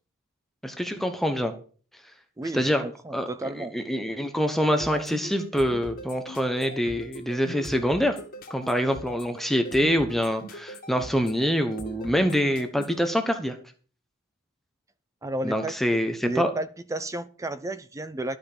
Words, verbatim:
Est-ce que tu comprends bien? Oui, je C'est-à-dire, comprends heu, u totalement. u une consommation excessive peut peut entraîner des des effets secondaires, comme par exemple l'an l'anxiété ou bien l'insomnie ou même des palpitations cardiaques. Alors les Donc palpi c'est c'est les pas palpitations cardiaques viennent de la